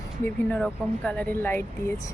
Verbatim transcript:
বিভিন্ন রকম কালারের লাইট দিয়েছে।